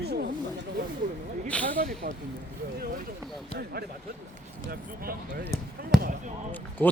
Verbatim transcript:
이게 칼갈일 것 같은데.